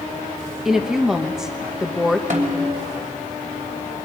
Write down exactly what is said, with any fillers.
In a few moments, the board